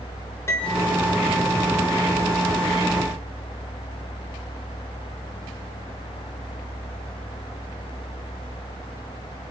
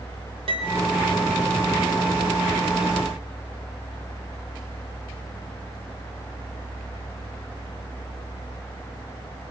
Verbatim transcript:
(no speech)